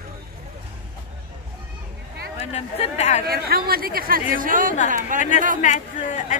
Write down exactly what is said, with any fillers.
وانا متبعه يرحم والديك خالتي. شكرا. انا سمعت